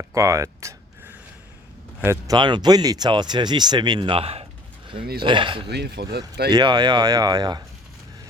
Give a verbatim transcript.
ka, et, et ainult võllid saavad siia sisse minna. See on nii salastatud info täis. Ja, ja, ja, ja.